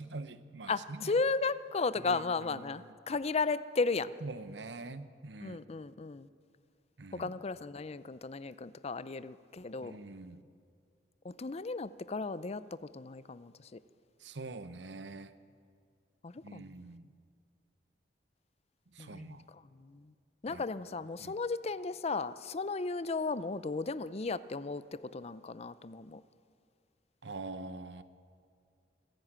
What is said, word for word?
感じ、まあ、あ、中学校とかはまあまあな、限られてるやん。もうね、うん、うんうんうん他のクラスの何々君と何々君とかありえるけど、うん、大人になってからは出会ったことないかも私。そうね。あるかな、うん、そういうかな。なんかでもさ、もうその時点でさ、その友情はもうどうでもいいやって思うってことなんかなとも思う。あ